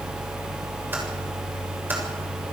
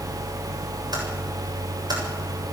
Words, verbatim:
(no speech)